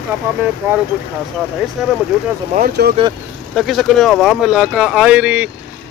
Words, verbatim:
आपा में प्यारो कुछ खासा था। इस समय मौजूद है ज़मान चौक तकी सकने आवाम इलाका आयरी